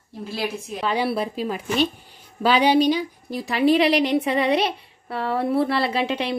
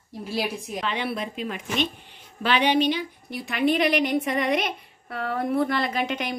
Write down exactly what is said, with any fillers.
ನಿಮ್ಮ ರಿಲೇಟಿವ್ಸ್ಗೆ ಬಾದಾಮಿ ಬರ್ಫಿ ಮಾಡ್ತೀನಿ. ಬಾದಾಮಿನ ನೀವು ತಣ್ಣೀರಲ್ಲೇ ನೆನೆಸೋದಾದರೆ ಒಂದು ಮೂರು ನಾಲ್ಕು ಗಂಟೆ ಟೈಮ್